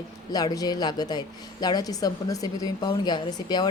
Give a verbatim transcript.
लाडू जे लागत आहेत. लाडूची संपूर्ण रेसिपी तुम्ही पाहून घ्या. रेसिपी आवड